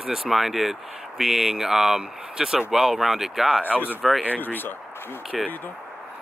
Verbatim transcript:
business-minded, being um, just a well-rounded guy. I was a very angry kid. What are you doing?